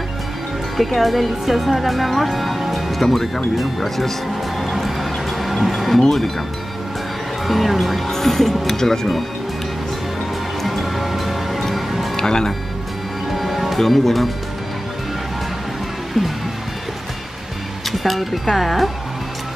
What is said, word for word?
Que quedó delicioso, ¿verdad, mi amor? Está muy rica, mi vida, gracias. Muy rica. Sí, mi amor. Muchas gracias, mi amor. Háganla. Quedó muy buena. Está muy rica, ¿verdad?